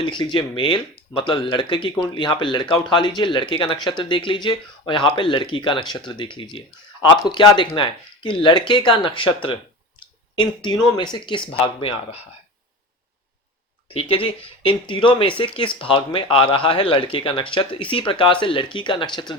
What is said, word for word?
लिख लीजिए मेल, मतलब लड़के की कुंडली, यहाँ पे लड़का उठा लीजिए, लड़के का नक्षत्र देख लीजिए और यहाँ पे लड़की का नक्षत्र देख लीजिए। आपको क्या देखना है कि लड़के का नक्षत्र इन तीनों में से किस भाग में आ रहा है। ठीक है जी, इन तीनों में से किस भाग में आ रहा है लड़के का नक्षत्र। इसी प्रकार से लड़की का नक्षत्र